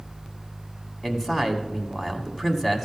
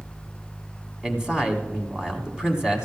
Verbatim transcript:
Inside, meanwhile, the princess